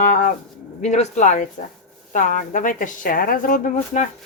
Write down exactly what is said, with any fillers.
він розплавиться. Так, давайте ще раз робимо на